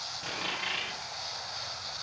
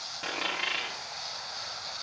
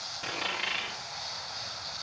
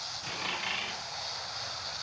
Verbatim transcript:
(no speech)